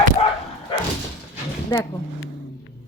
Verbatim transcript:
দেখো